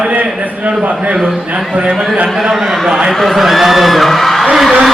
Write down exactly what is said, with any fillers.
പറഞ്ഞേ ഉള്ളൂ. ഞാൻ പ്രേമത്തിൽ രണ്ടര തവണ കണ്ടു. ആദ്യത്തെ ദിവസം രണ്ടാമത്തെ ദിവസം